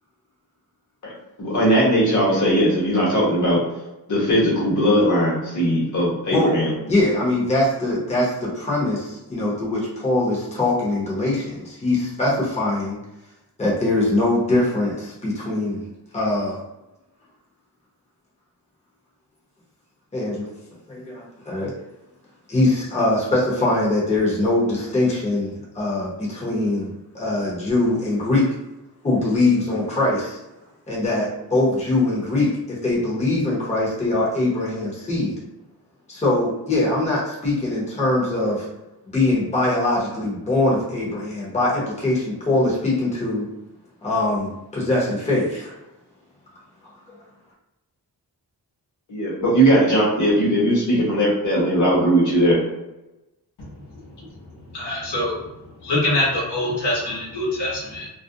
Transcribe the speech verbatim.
Well, in that nature, I would say yes. If you're not talking about the physical bloodline seed of Well, Abraham. yeah, I mean that's the that's the premise, you know, to which Paul is talking in Galatians. He's specifying that there is no difference between uh and uh, he's uh, specifying that there's no distinction uh, between uh, Jew and Greek who believes on Christ, and that both Jew and Greek, if they believe in Christ, they are Abraham's seed. So, yeah, I'm not speaking in terms of being biologically born of Abraham. By implication, Paul is speaking to um, possessing faith. Yeah, but you got to jump. If you if you're speaking from that, that lens, I'll agree with you there. Uh, so, looking at the Old Testament and New Testament,